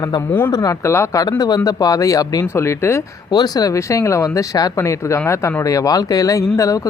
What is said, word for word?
அந்த மூன்று நாட்களாக கடந்து வந்த பாதை அப்படின்னு சொல்லிட்டு ஒரு சில விஷயங்களை வந்து ஷேர் பண்ணிகிட்டு இருக்காங்க. தன்னுடைய வாழ்க்கையில் இந்த அளவுக்கு